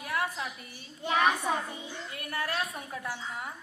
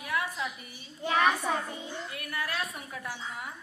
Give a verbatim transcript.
यासाठी यासाठी येणाऱ्या संकटांना